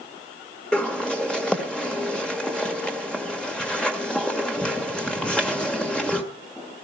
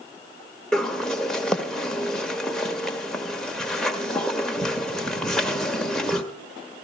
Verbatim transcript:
(no speech)